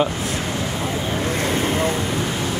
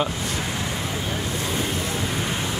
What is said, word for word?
nuts.